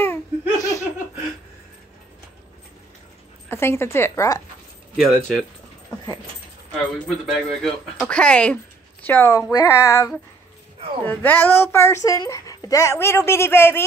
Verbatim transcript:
I think that's it, right? Yeah, that's it. Okay. Alright, we can put the bag back up. Okay. So we have oh. that little person, that little bitty baby.